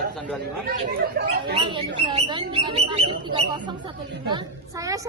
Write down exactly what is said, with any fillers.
dua puluh lima. Yang ini Dragon dengan marking tiga nol satu lima. Saya